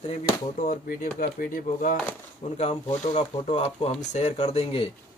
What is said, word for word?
जितने भी फ़ोटो और पीडीएफ का पीडीएफ होगा उनका हम फ़ोटो का फ़ोटो आपको हम शेयर कर देंगे।